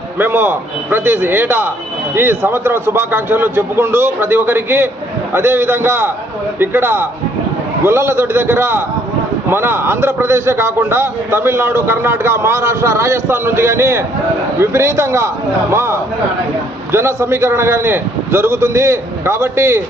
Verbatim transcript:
మేము ప్రతి ఏటా ఈ సంవత్సర శుభాకాంక్షలు చెప్పుకుంటూ ప్రతి ఒక్కరికి, అదేవిధంగా ఇక్కడ గుల్లల దొడ్డి దగ్గర మన ఆంధ్రప్రదేశే కాకుండా తమిళనాడు, కర్ణాటక, మహారాష్ట్ర, రాజస్థాన్ నుంచి కానీ విపరీతంగా మా జన సమీకరణ కానీ జరుగుతుంది. కాబట్టి